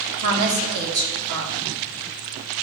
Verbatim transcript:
Thomas H. Fromm.